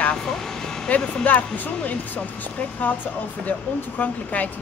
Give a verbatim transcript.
tafel. We hebben vandaag een bijzonder interessant gesprek gehad over de ontoegankelijkheid